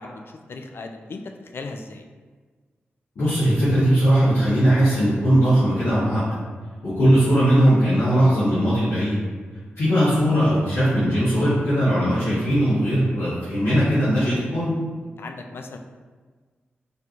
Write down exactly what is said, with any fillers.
بتشوف تاريخ أقدم، دي أنت بتتخيلها إزاي؟ بُص، هي الفكرة دي بصراحة بتخلّيني أحس إن الكون ضخم كده ومعقّد، وكل صورة منهم كإنها لحظة من الماضي البعيد. في بقى صورة أو اكتشاف من جيمس ويب كده العلماء شايفينه من غير فهمنا كده لنشأة الكون؟ أنت عندك مثلًا